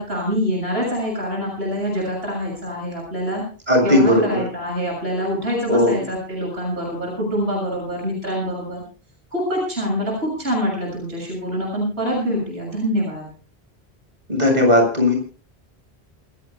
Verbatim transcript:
कामी येणारच आहे, कारण आपल्याला ह्या जगात राहायचं आहे, आपल्याला अगदी व्यवहार बरोबर. करायचा आहे, आपल्याला उठायचं हो. बसायचं असते लोकांबरोबर, कुटुंबाबरोबर, मित्रांबरोबर. खूपच छान! मला खूप छान वाटलं तुमच्याशी बोलून. आपण परत भेटूया. धन्यवाद. धन्यवाद. तुम्ही